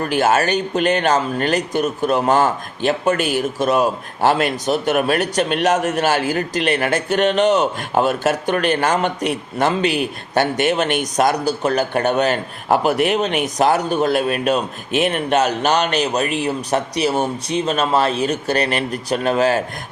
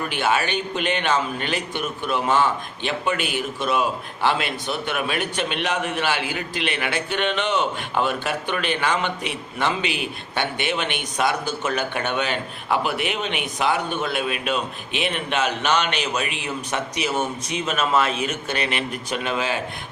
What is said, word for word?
அவருடைய அழைப்பிலே நாம் நிலைத்திருக்கிறோமா, எப்படி இருக்கிறோம்? ஆமேன், சோத்திரம். வெளிச்சம் இல்லாததினால் இருட்டிலே நடக்கிறனோ அவர் கர்த்தருடைய நாமத்தை நம்பி தன் தேவனை சார்ந்து கொள்ள கடவன். அப்போ தேவனை சார்ந்து கொள்ள வேண்டும். ஏனென்றால் நானே வழியும் சத்தியமும் ஜீவனமாய் இருக்கிறேன் என்று சொன்னவர்.